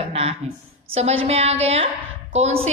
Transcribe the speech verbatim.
करना है। समझ में आ गया? कौन सी